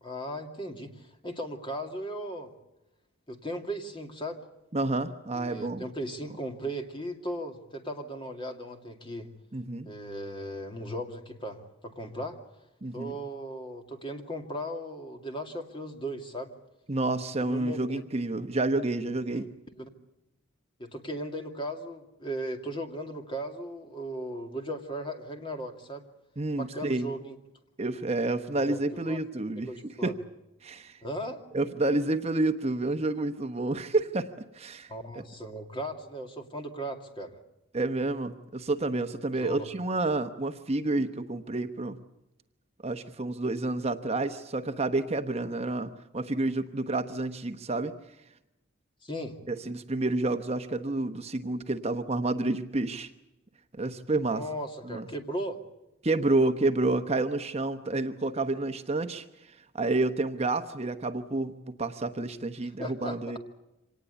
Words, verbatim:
Ah, entendi. Então, no caso, eu, eu tenho um Play cinco, sabe? Aham. Ah, é É, tenho um bom. Play cinco, comprei aqui, tô, até tava dando uma olhada ontem aqui, Uhum. é, nos jogos aqui pra pra comprar. Uhum. Tô, tô querendo comprar o The Last of Us dois, sabe? Nossa, é Eu um não, jogo incrível. Já joguei, já joguei. eu tô querendo aí, no caso, é, tô jogando, no caso, o God of War Ra- Ragnarok, sabe? Hum, Bacana o sei. jogo, hein? Eu, é, eu Você já finalizei ouviu pelo falar de God YouTube. of War? Hã? Eu finalizei pelo YouTube. É um jogo muito bom. Nossa, o Kratos, né? Eu sou fã do Kratos, cara. É mesmo? Eu sou também, eu sou também. Eu tinha Sou. uma, uma figure que eu comprei pro, acho que foi uns dois anos atrás, só que eu acabei quebrando. Era uma, uma figure do, do Kratos antigo, sabe? E Sim. assim, dos primeiros jogos, eu acho que é do, do segundo, que ele tava com armadura de peixe. Era super massa. Nossa, cara, Massa. quebrou? Quebrou, quebrou, caiu no chão, tá, ele colocava ele na estante. Aí eu tenho um gato, ele acabou por, por passar pela estante e derrubando ele.